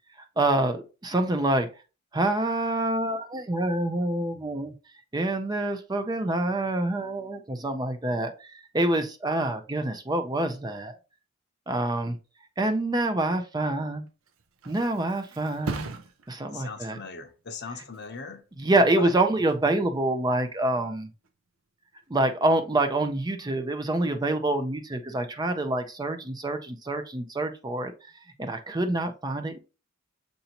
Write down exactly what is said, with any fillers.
Uh, something like, higher in the spoken light, or something like that. It was ah, goodness, what was that? Um, and now I find, now I find, or something like Sounds that. familiar. This sounds familiar. Yeah, it was only available, like, um, like, on like, on YouTube. It was only available on YouTube 'cause I tried to, like, search and search and search and search for it, and I could not find it